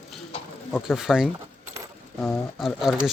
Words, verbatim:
okay fine আর আর